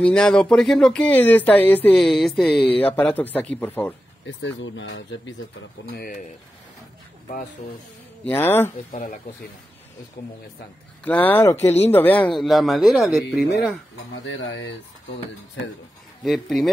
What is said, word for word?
Por ejemplo, ¿qué es esta, este, este aparato que está aquí, por favor? Esta es una repisa para poner vasos. Ya. Es para la cocina. Es como un estante. Claro, qué lindo. Vean, la madera de y primera. La, la madera es todo de cedro. De primera.